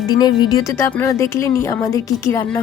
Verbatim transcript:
দিনের ভিডিওতে তো আপনারা দেখলেনই আমাদের কি কি রান্না